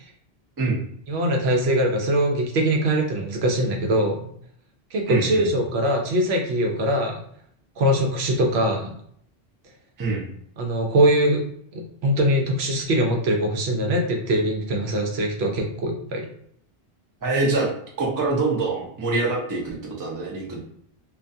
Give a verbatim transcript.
うん。今までの体制があるから、それを劇的に変えるっていうのは難しいんだけど、結構中うん。小から小さい企業から、この職種とか、うん。あの、こういう本当に特殊スキルを持ってる子欲しいんだよねって言って、リンクトインが探してる人は結構いっぱいいる。えー、じゃあ、こっからどんどん盛り上がっていくってことなんだね、リンク。